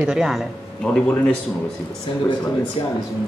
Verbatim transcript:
editoriale. No, devo nessuno questi essendo le credenziali sono